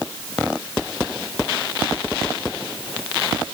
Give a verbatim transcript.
(no speech)